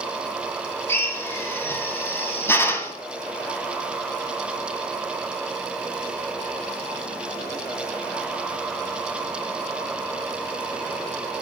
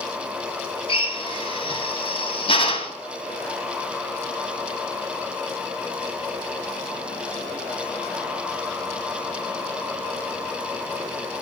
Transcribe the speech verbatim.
(no speech)